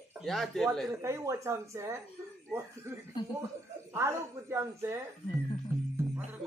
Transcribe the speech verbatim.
கை வச்ச அமிச்சேன், ஆளு குத்தி அமிச்சேன்.